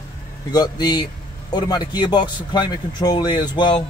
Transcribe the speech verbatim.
You've got the automatic gearbox, the climate control there as well.